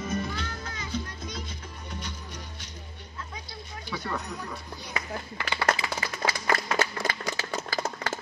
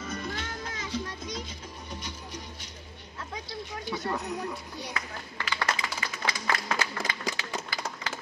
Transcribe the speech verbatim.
Спасибо. Спасибо.